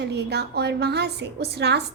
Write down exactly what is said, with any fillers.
चलिएगा और वहाँ से उस रास्ते